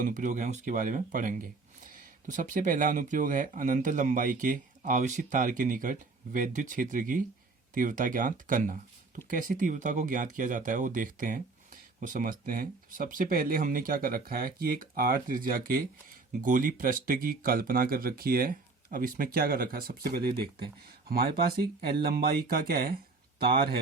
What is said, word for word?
अनुप्रयोग हैं उसके बारे में पढ़ेंगे। तो सबसे पहला अनुप्रयोग है अनंत लंबाई के आवेशित तार के निकट वैद्युत क्षेत्र की तीव्रता ज्ञात करना। तो कैसे तीव्रता को ज्ञात किया जाता है वो देखते हैं, वो समझते हैं। सबसे पहले हमने क्या कर रखा है कि एक आर त्रिज्या के गोली पृष्ठ की कल्पना कर रखी है। अब इसमें क्या कर रखा है सबसे पहले देखते हैं। हमारे पास एक एल लंबाई का क्या है तार है,